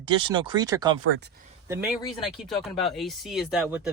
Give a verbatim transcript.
additional creature comforts. The main reason I keep talking about A C is that with the